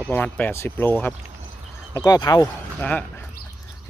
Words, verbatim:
ประมาณแปดสิบโลครับแล้วก็เผานะฮะ